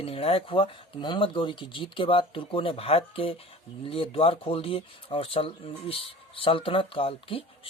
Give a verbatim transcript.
निर्णायक हुआ कि मोहम्मद गौरी की जीत के बाद तुर्कों ने भारत के लिए द्वार खोल दिए और सल, इस सल्तनत काल की